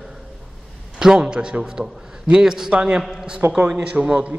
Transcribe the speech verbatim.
Plącze się w to. Nie jest w stanie spokojnie się modlić.